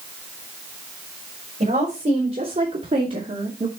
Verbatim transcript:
It all seemed just like a play to her, the